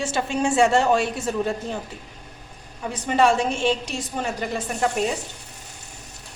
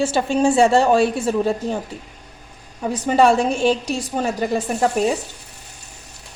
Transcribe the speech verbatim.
Stuffing में ज़्यादा oil की ज़रूरत नहीं होती। अब इसमें डाल देंगे एक टीस्पून अदरक लहसुन का पेस्ट,